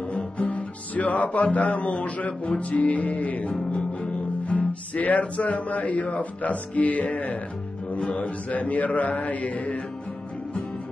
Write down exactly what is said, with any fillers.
Все по тому же пути, сердце мое в тоске вновь замирает.